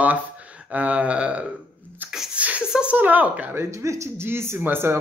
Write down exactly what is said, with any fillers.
Uh, sensacional, cara, é divertidíssima essa